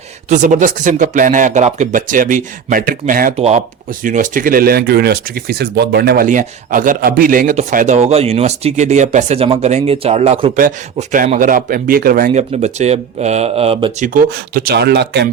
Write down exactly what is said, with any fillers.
तो ज़बरदस्त किस्म का प्लान है। अगर आपके बच्चे अभी मैट्रिक में हैं तो आप उस यूनिवर्सिटी के ले लें, क्योंकि यूनिवर्सिटी की फीसेस बहुत बढ़ने वाली हैं। अगर अभी लेंगे तो फ़ायदा होगा। यूनिवर्सिटी के लिए पैसे जमा करेंगे चार लाख रुपए, उस टाइम अगर आप एम बी ए करवाएंगे अपने बच्चे या बच्ची को तो चार लाख का